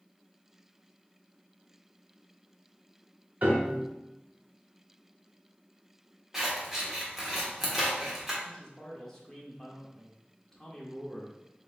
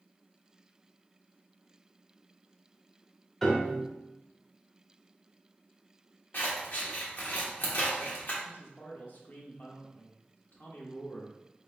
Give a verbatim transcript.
Missus Bartle screamed violently. Tommy roared.